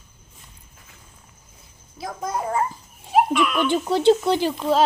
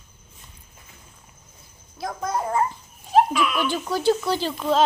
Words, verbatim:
Juku juku juku juku.